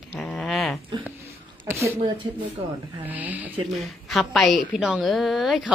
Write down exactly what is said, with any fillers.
ค่ะเอาเช็ดมือเช็ดมือก่อนนะคะเอาเช็ดมือขับไปพี่น้องเอ้ย